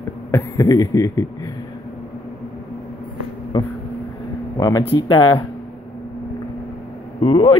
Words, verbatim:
Muhammad Cita. Uy.